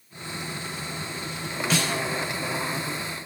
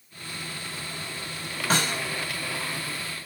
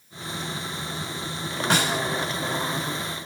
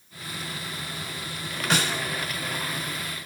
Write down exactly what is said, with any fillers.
(no speech)